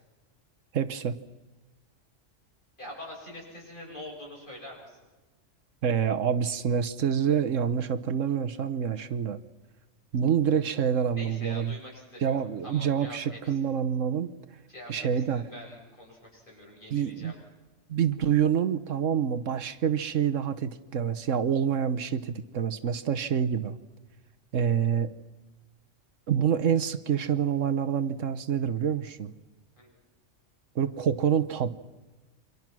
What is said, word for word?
Hepsi. Ya bana sinestezinin ne olduğunu söyler misin? Ee, abi sinestezi yanlış hatırlamıyorsam ya şimdi. Bunu direkt şeyden anladım Neyse bu ya, arada. duymak Cevap, istemiyorum. Tamam cevap cevap net. şıkkından anladım. Cevap netsin. Şeyden Ben konuşmak istemiyorum. bir, Yenileceğim. bir duyunun tamam mı başka bir şeyi daha tetiklemesi ya olmayan bir şey tetiklemesi. Mesela şey gibi. Ee, Bunu en sık yaşadığın olaylardan bir tanesi nedir biliyor musun? Böyle kokunun tat.